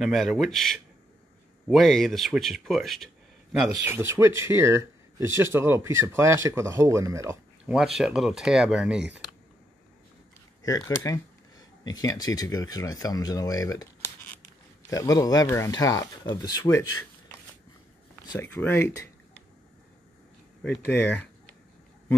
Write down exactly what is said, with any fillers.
no matter which way the switch is pushed. Now the, the switch here is just a little piece of plastic with a hole in the middle. Watch that little tab underneath. Hear it clicking? You can't see too good because my thumb's in the way, but that little lever on top of the switch, it's like right, right there.